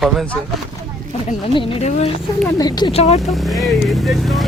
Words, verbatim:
performance